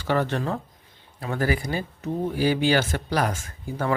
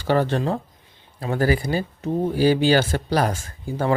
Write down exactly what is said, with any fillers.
করার জন্য আমাদের এখানে টু এ বি আছে প্লাস, কিন্তু আমরা